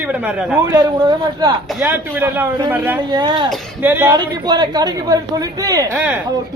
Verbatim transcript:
விட மாட்டாங்க. Two wheeler விடவே மாட்டா. ஏன் டூ வீலர்லாம் விட மாட்டாங்க? கடைக்கு போற கடைக்கு போறேன்னு சொல்லிட்டு